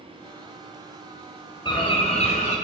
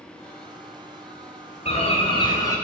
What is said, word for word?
(no speech)